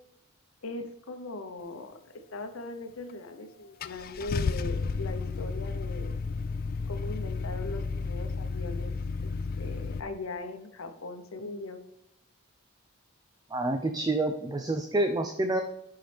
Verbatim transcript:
es como, está basado en hechos reales, en plan de la historia de cómo inventaron los primeros aviones, este, allá en Japón, según yo. Ah, qué chido. Pues es que más que nada.